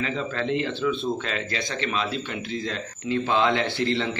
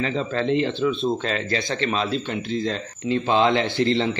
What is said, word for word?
का पहले ही असर रसूख है, जैसा कि मालदीव कंट्रीज़ है, नेपाल है, श्रीलंका